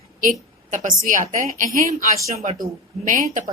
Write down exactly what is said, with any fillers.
एक तपस्वी आता है, अहम आश्रम बटू, मैं तपस्वी